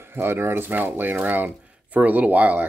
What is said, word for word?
uh, Noretta mount laying around for a little while